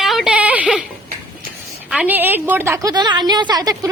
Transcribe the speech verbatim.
आणि एक बोट दाखवतो ना आणि सार्थक